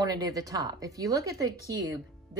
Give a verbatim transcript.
want to do the top. If you look at the cube,